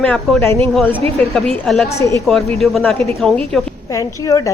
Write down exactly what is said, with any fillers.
मैं आपको dining halls भी फिर कभी अलग से एक और वीडियो बना के दिखाऊंगी, क्योंकि पेंट्री और